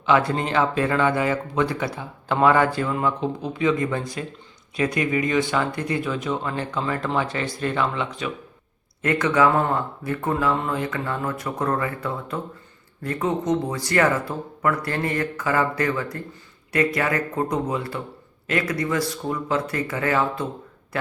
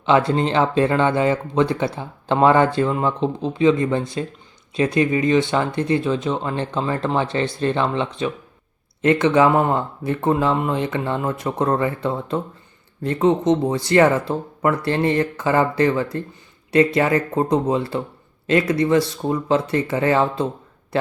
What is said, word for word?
આજની આ પ્રેરણાદાયક બોધકથા તમારા જીવનમાં ખૂબ ઉપયોગી બનશે, જેથી વિડીયો શાંતિથી જોજો અને કમેન્ટમાં જય શ્રી રામ લખજો. એક ગામમાં વિકુ નામનો એક નાનો છોકરો રહેતો હતો. વિકુ ખૂબ હોશિયાર હતો, પણ તેની એક ખરાબ ટેવ હતી. તે ક્યારેક ખોટું બોલતો. એક દિવસ સ્કૂલ પરથી ઘરે આવતો